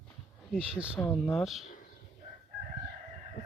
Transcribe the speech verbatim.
Yeşil soğanlar.